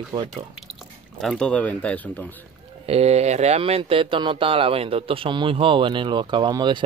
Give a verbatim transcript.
¿Tanto de venta eso entonces? Eh, realmente estos no están a la venta, estos son muy jóvenes, los acabamos de